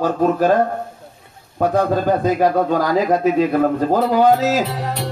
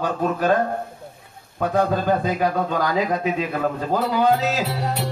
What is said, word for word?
भरपूर करा। पचास रुपया सही करता जो आने खाती देख लम से बोल भवानी।